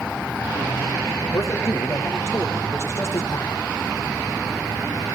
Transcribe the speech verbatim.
Or if it knew that any tool which is just as